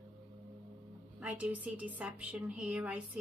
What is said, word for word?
I do see deception here. I see